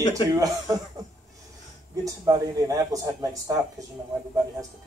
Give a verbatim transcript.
to uh, get to about Indianapolis, I had to make a stop because, you know, everybody has to